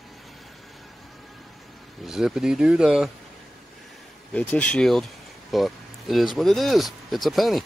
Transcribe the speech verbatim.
Zippity-doo-dah. It's a shield, but it is what it is. It's a penny.